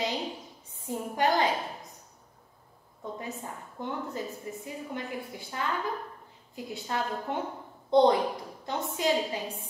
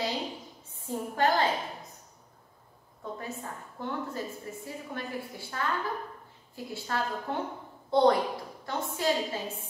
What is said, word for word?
tem cinco elétrons. Vou pensar quantos eles precisam, como é que ele fica estável? Fica estável com oito. Então, se ele tem